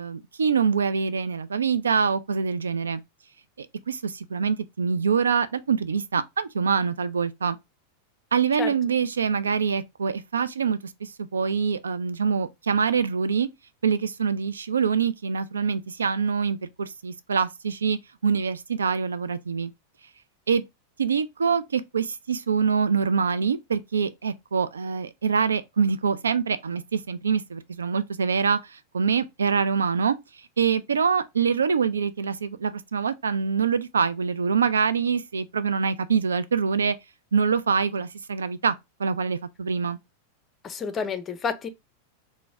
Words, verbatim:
uhm, chi non vuoi avere nella tua vita o cose del genere. E e questo sicuramente ti migliora dal punto di vista anche umano talvolta. A livello Certo. invece magari ecco, è facile molto spesso poi, uhm, diciamo chiamare errori quelli che sono degli scivoloni che naturalmente si hanno in percorsi scolastici, universitari o lavorativi. E ti dico che questi sono normali perché ecco, ehm, errare, come dico sempre a me stessa in primis perché sono molto severa con me, errare è umano, ehm, però l'errore vuol dire che la sec la prossima volta non lo rifai quell'errore o magari se proprio non hai capito dal tuo errore, non lo fai con la stessa gravità con la quale l'hai fatto prima. Assolutamente, infatti